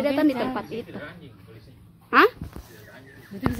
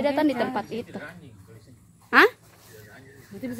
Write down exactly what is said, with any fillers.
Dia kan di tempat itu. Hah?